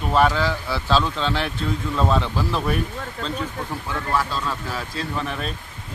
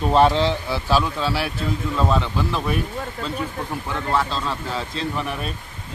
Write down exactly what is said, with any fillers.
तो वारं चालूच राहणार आहे. चोवीस जूनला वारं बंद होईल. पंचवीस पासून परत वातावरणात चेंज होणार आहे.